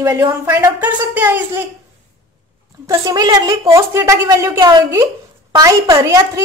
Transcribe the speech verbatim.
Value हम find out कर सकते हैं इसलिए। तो सिमिलरली cos थीटा की वैल्यू क्या होगी, पाई पर या थ्री